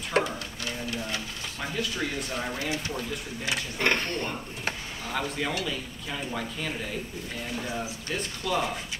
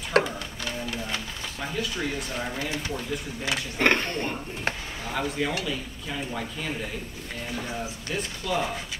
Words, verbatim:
term. And um, my history is that I ran for a district bench in oh four. Uh, I was the only countywide candidate, and uh, this club